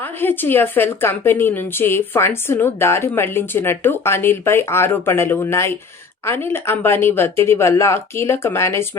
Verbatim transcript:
ఆర్హెచ్ఎఫ్ఎల్ company నుంచి funds ను దారి మళ్లించినట్టు అనిల్ పై ఆరోపణలు ఉన్నాయి. అనిల్ అంబానీ ఒత్తిడి వల్ల కీలక మేనేజ్మెంట్